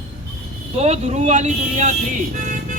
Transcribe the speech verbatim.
તો ધ્રુવ વાળી દુનિયાથી